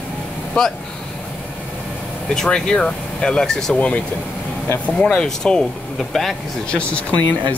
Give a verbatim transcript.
But it's right here at Lexus of Wilmington. And from what I was told, the back is just as clean as